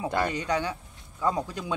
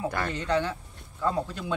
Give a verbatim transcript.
một cái gì hết trơn á, có một cái chứng minh